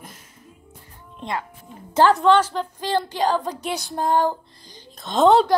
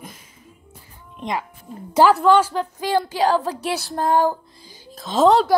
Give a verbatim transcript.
ja, dat was mijn filmpje over Gizmo. Ik hoop dat